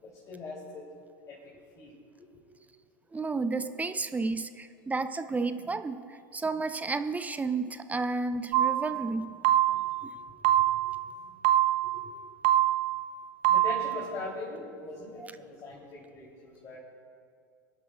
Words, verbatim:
but still has that epic feel. Oh, the space race. That's a great one. So much ambition and rivalry. The tension was palpable, wasn't it? And the scientific breakthroughs were